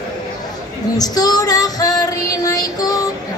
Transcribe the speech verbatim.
Gustora jarri nahiko